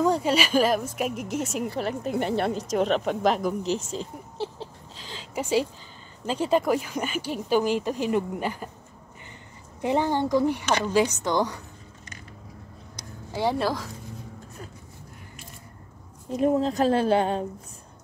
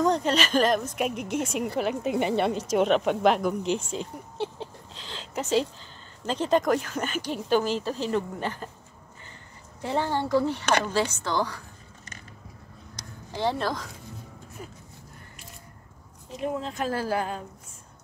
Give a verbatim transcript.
Mga kalalabs, kagigising ko lang, tingnan nyo ang itsura pag bagong gising. Kasi nakita ko yung aking tomato hinug na. Kailangan kong i-harvest to. Ayan o. Hello mga kalalabs.